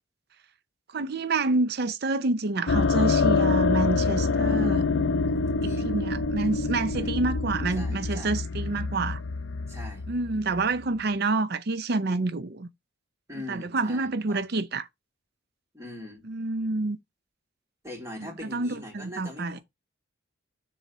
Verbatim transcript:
คนที่แมนเชสเตอร์จริงๆอ่ะเขาจะเชียร์แมนเชสเตอร์อีกทีมเนี่ยแมนแมนซิตี้มากกว่าแมนใช่แมนเชสใช่เตอร์ซิตี้มากกว่าใช่อืมแต่ว่าเป็นคนภายนอกอะที่เชียร์แมนอยู่อืมแต่ด้วยความใช่ที่มันเป็นธุรกิจอะอืมอืมแต่อีกหน่อยถ้าเป็นก็ต้องดูอย่างนี้อีกหน่อยก็น่ากันต่อไปจะไม่เหมาะ